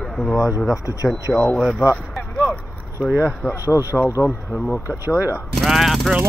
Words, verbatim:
otherwise we'd have to trench it all the way back. So yeah, that's us all done, and we'll catch you later. Right, after a long